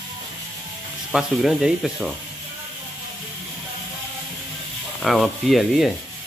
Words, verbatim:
Espaço grande aí, pessoal. Ah, uma pia ali, é?